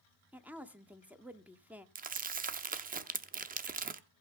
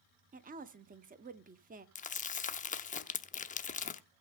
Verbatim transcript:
And Allison thinks it wouldn't be fair.